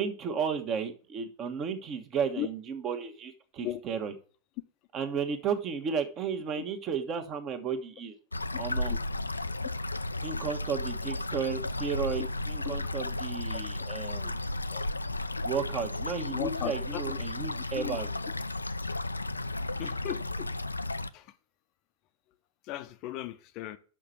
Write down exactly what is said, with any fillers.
Known to us that he, unknown to his guys and gym bodies used to take steroids. And when he talk to you, he be like, hey, it's my nature, is that's how my body is. Omo, he can't stop the take steroids, steroids, he can't stop the um, workout. Now he looks like you know, a used airbag. That's the problem with steroids.